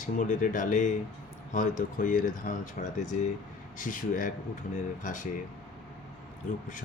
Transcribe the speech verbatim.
শিমুলের ডালে হয়তো খইয়ের ধান ছড়াতে যে শিশু এক উঠোনের ঘাসে রূপ